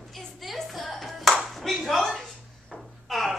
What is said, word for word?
Is this a... a... We can call it? Uh,